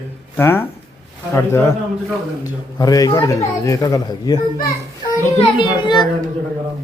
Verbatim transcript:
ਤਾਂ ਘੱਟ ਜਾ ਹਰੇ ਘੱਟ ਜਾਂਦੇ ਜੇ ਇਹ ਤਾਂ ਗੱਲ ਹੈਗੀ ਆ ਦੁੱਧ ਵੀ ਫਰਕ ਪੈ ਗਿਆ ਜਿਹੜਾ